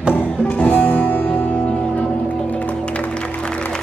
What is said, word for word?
(no speech)